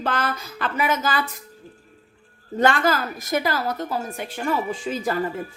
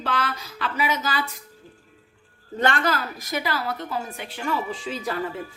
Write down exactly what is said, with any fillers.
বা আপনারা গাছ লাগান সেটা আমাকে কমেন্ট সেকশনে অবশ্যই জানাবেন।